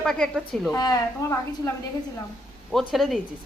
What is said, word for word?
পাখি একটা ছিল, হ্যাঁ তোমার পাখি ছিল, আমি দেখেছিলাম। ও ছেড়ে দিয়েছিস?